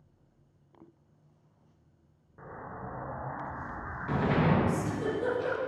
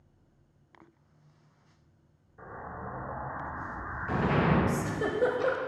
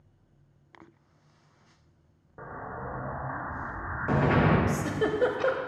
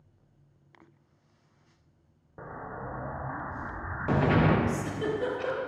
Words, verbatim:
(no speech)